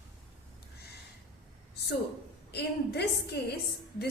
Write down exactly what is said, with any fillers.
So in this case, this